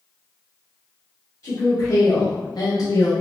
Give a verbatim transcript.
She grew pale and wheeled.